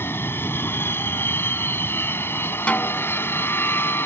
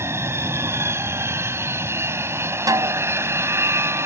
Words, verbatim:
(no speech)